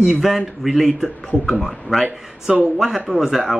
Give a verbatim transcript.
event-related Pokemon, right? So what happened was that I